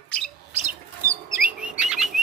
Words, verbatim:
(no speech)